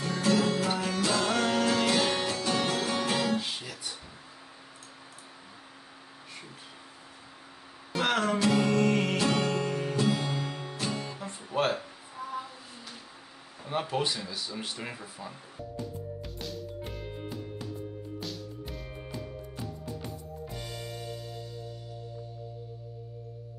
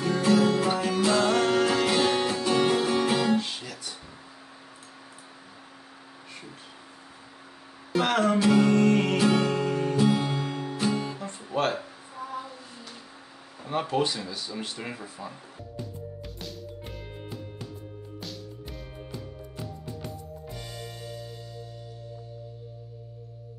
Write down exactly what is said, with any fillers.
through my mind. Shit. Shoot. Mommy. For what? I'm not posting this, I'm just doing it for fun.